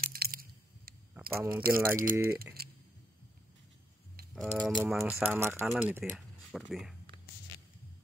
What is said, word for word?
Apa mungkin lagi e, memangsa makanan itu ya, sepertinya.